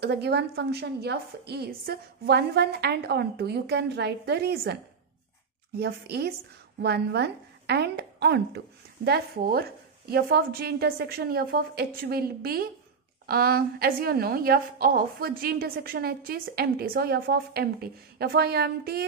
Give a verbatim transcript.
the given function f is one, one and onto, you can write the reason. F is one, one and onto. Therefore, f of g intersection f of h will be, uh, as you know, f of g intersection h is empty. So, f of empty. F of empty